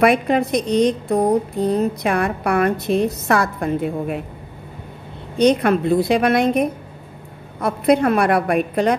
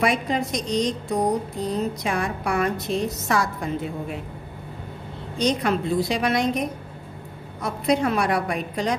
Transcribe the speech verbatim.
White colour से एक दो तीन चार पाँच छः सात फंदे हो गए। एक हम ब्लू से बनाएंगे और फिर हमारा वाइट कलर